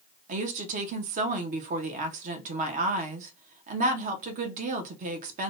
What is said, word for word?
I used to take in sewing before the accident to my eyes, and that helped a good deal to pay expenses.